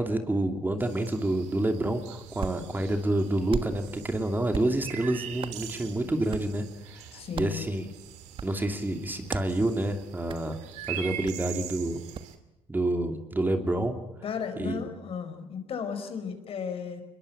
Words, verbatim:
o, o andamento do, do LeBron com a, com a ida do, do Luka, né? Porque, querendo ou não, é duas estrelas num, num time muito grande, né? Sim. E assim, não sei se, se caiu, né, a, a jogabilidade do, do, do LeBron. Cara, e... não, então, assim, é...